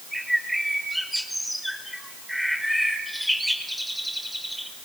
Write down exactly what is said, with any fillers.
(no speech)